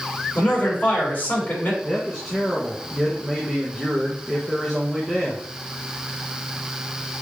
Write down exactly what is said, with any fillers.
The northern fire has sunk it. Death is terrible, yet it may be endured if there is only death.